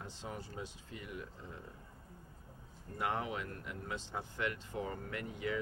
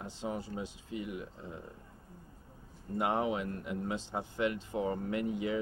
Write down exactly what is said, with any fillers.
Assange must feel uh, now and, and must have felt for many years